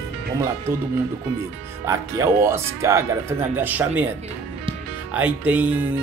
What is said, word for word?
Vamos lá, todo mundo comigo. Aqui é o Oscar, galera, fazendo agachamento. Aí tem